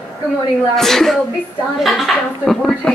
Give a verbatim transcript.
Good morning, Larry. Well, this started as just a routine